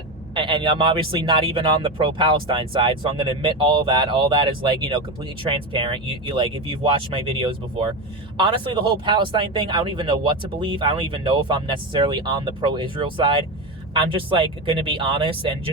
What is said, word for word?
and I'm obviously not even on the pro-Palestine side, so I'm going to admit all that. All that is, like, you know, completely transparent. You, you like, if you've watched my videos before. Honestly, the whole Palestine thing, I don't even know what to believe. I don't even know if I'm necessarily on the pro-Israel side. I'm just, like, going to be honest and just